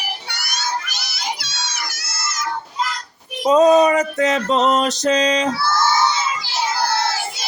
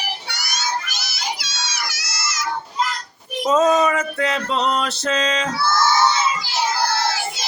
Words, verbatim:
পড়তে বসে